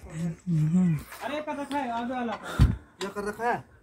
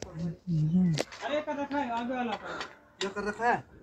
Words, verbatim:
अरे का रखा है आगे वाला, क्या कर रखा है?